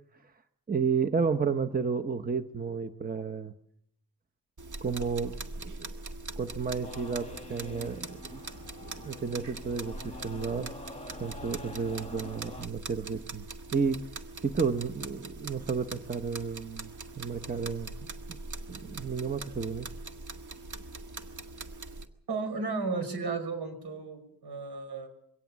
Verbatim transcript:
E é bom para manter o, o ritmo e para como quanto mais idade se ganha, a tendência de fazer exercício é melhor, portanto ajuda-nos a manter o ritmo. E, e tu, não estás a pensar em, em marcar nenhuma coisa nisso? Oh, não, a cidade onde estou, ah,